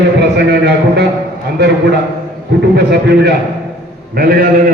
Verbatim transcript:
ప్రసంగం కాకుండా అందరూ కూడా కుటుంబ సభ్యులుగా మెలగాలని